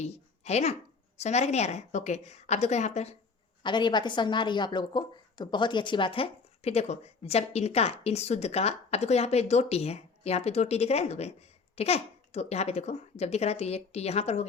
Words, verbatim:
है ना, समझ में आ रहा है कि नहीं आ रहा है? ओके, अब देखो यहाँ पर अगर ये बातें समझ में आ रही है आप लोगों को तो बहुत ही अच्छी बात है। फिर देखो जब इनका इन शुद्ध का, अब देखो यहाँ पे दो टी है, यहाँ पे दो टी दिख रहा है तुम्हें, ठीक है। तो यहाँ पे देखो जब दिख रहा है तो ये टी यहाँ पर हो गया,